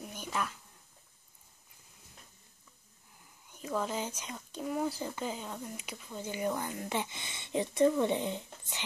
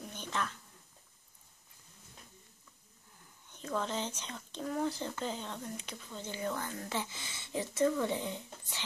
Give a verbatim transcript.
입니다. 이거를 제가 낀 모습을 여러분께 보여드리려고 하는데 유튜브를 제